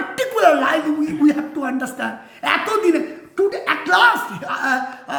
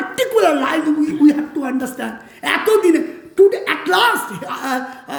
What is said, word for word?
particular line we, we have to understand. Today, at last, uh, uh,